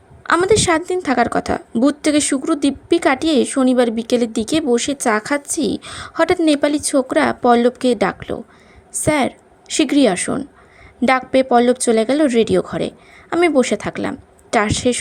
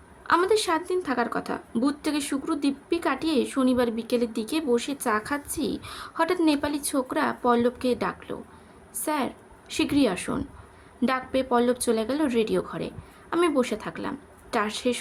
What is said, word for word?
আমাদের সাত দিন থাকার কথা। বুধ থেকে শুক্র দিব্যি কাটিয়ে শনিবার বিকেলের দিকে বসে চা খাচ্ছি, হঠাৎ নেপালি ছোকরা পল্লবকে ডাকলো, স্যার শীঘ্রই আসুন। ডাক পেয়ে পল্লব চলে গেল রেডিও ঘরে। আমি বসে থাকলাম। চার শেষ